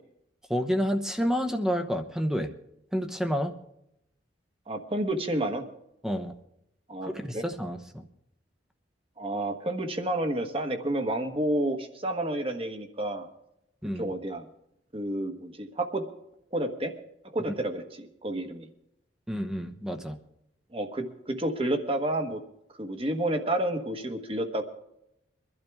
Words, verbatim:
거기는 한 칠만 원 정도 할 거야, 편도에. 편도 칠만 원? 아, 편도 칠만 원? 어. 아, 그렇게 그래? 비싸지 않았어. 아, 편도 칠만 원이면 싸네. 그러면 왕복 십사만 원이란 얘기니까, 그쪽 음, 어디야? 그, 뭐지, 탁구대때? 음, 탁구대때라 그랬지, 거기 이름이. 음, 음, 맞아. 어, 그, 그쪽 들렸다가, 뭐, 그 뭐지, 일본의 다른 도시로 들렸다가